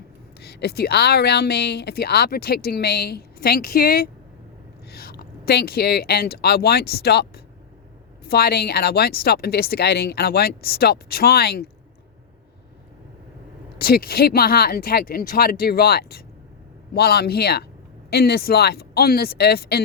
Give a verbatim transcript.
If you are around me, if you are protecting me, thank you. Thank you. And I won't stop fighting, and I won't stop investigating, and I won't stop trying to keep my heart intact and try to do right while I'm here in this life, on this earth, in